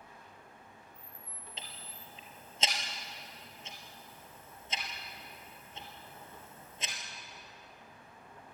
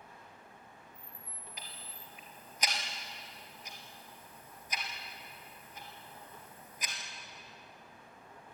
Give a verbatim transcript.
(no speech)